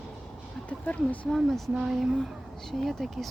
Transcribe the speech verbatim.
А тепер ми з вами знаємо, що є такі